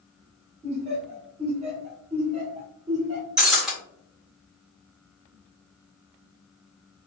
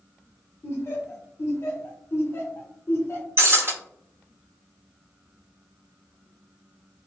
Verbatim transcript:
(no speech)